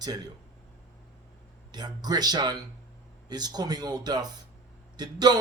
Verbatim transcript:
tell you. The aggression is coming out of the down.